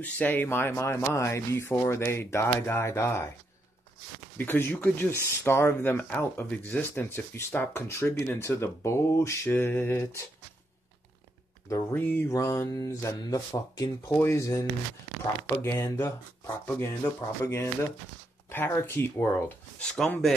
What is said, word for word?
say my, my, my before they die, die, die. Because you could just starve them out of existence if you stop contributing to the bullshit. The reruns and the fucking poison. Propaganda, propaganda, propaganda. Parakeet world. Scumbag.